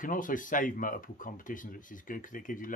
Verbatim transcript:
can also save multiple competitions, which is good because it gives you